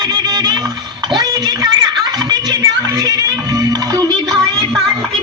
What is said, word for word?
ওই যে তারা আসতেছে ডাক ছেড়ে, তুমি ভয়ে পান